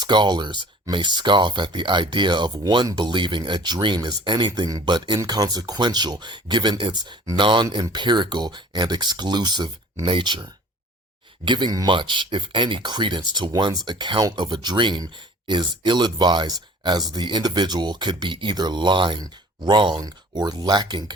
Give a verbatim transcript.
Scholars may scoff at the idea of one believing a dream is anything but inconsequential given its non-empirical and exclusive nature. Giving much, if any, credence to one's account of a dream is ill-advised, as the individual could be either lying, wrong, or lacking